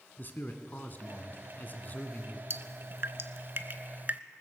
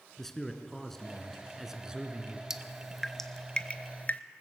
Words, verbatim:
The spirit paused a moment, as observing you.